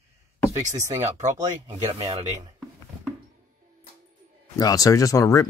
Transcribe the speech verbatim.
Let's fix this thing up properly and get it mounted in. Alright, so we just want to rip